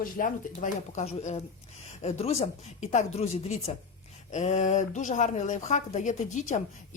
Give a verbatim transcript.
Глянути, давай я покажу е, е, друзям. І так, друзі, дивіться, е, дуже гарний лайфхак, даєте дітям.